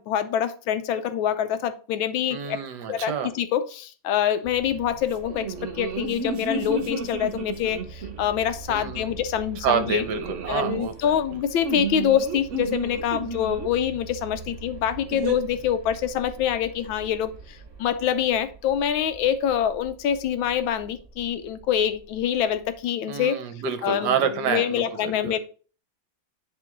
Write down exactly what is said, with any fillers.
बहुत बड़ा friend circle हुआ करता था। मैंने भी एक्सपेक्ट हुँ, किया था अच्छा। किसी को अ, मैंने भी बहुत से लोगों को एक्सपेक्ट किया थी कि जब मेरा लो फेज़ चल रहा है तो मुझे अ, मेरा साथ हुँ। दे, मुझे सम साथ समझे। दें, बिल्कुल। हाँ, अन वो होता है। तो सिर्फ़ एक ही दोस्त थी, जैसे मैंने कहा जो वो ही मुझे समझती थी। बाकी के दोस्त देखिए ऊपर से समझ में आ गया कि हाँ, ये लोग मतलबी हैं। तो मैंने एक अ, उनसे सीमाएँ बाँधी कि इनको एक यही लेवल तक ही इनसे हुँ, बिल्कुल। अ, हाँ, रखना है, बिल्कुल मेल-मिलाप सही करना है। कहा। मे